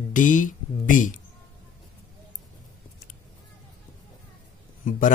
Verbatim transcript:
D B